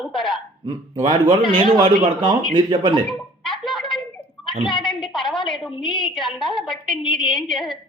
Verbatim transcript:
వాడి కూడా నేను వాడు పడతాం, మీరు చెప్పండి. మాట్లాడండి, పర్వాలేదు. మీ గ్రంథాలను బట్టి మీరు ఏం చేస్తారు